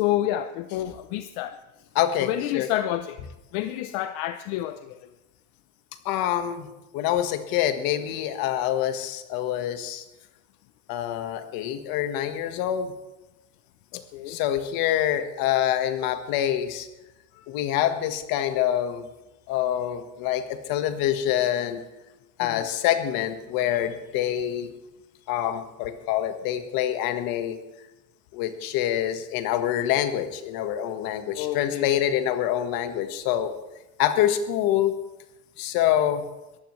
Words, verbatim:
So yeah, before we start, so when Okay, did you sure. start watching? When did you start actually watching it? Um, when I was a kid, maybe uh, I was I was uh, eight or nine years old. Okay. So here uh, in my place, we have this kind of of like a television uh, Mm-hmm. segment where they um, what do you call it? They play anime, which is in our language, in our own language, Okay. translated in our own language. So after school, so